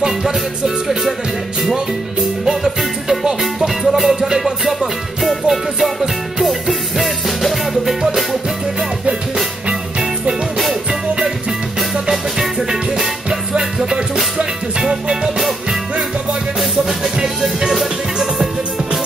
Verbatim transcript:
Fuck, gotta get some scripture and get drunk. All the fruits in the box. Fuck till I'm out and they want someone. More focus on us. Go, please, hands. And I'm out of the body, we'll pick it up, get it. So we'll go to more ladies. There's another thing to the kid. Let's rent the virtual strength. There's more, more, more, more. Move the bug and there's some indication. Get a